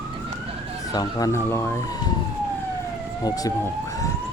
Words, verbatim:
สองพันห้าร้อยหกสิบหก